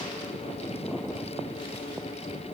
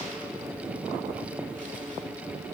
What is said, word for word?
(no speech)